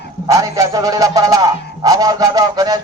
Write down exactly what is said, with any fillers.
आणि त्याच्या जोडीला पळाला अमोल जाधव गणेश